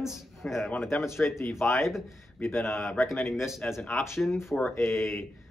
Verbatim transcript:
I want to demonstrate the Vibe. We've been uh, recommending this as an option for a